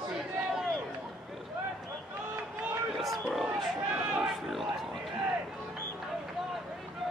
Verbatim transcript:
That's where I was trying to